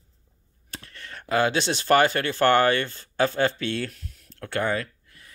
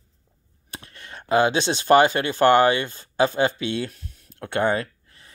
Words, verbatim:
Uh, this is five thirty-five F F P, okay.